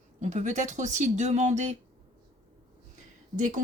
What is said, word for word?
On peut peut-être aussi demander des conseils